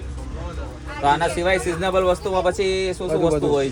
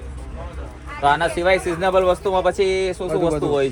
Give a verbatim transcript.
તો આના સિવાય સિઝનેબલ વસ્તુમાં પછી શું શું વસ્તુ હોય